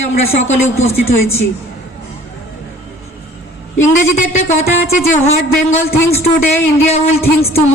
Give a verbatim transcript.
আমরা সকলে উপস্থিত হয়েছি। ইংরেজিতে একটা কথা আছে যে what Bengal থিংকস today India will থিংকস tomorrow.